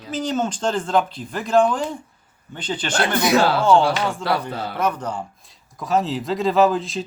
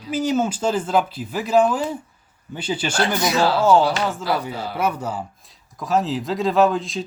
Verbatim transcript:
Minimum cztery zdrabki wygrały. My się cieszymy, bo... O, na zdrowie, prawda. Kochani, wygrywały dzisiaj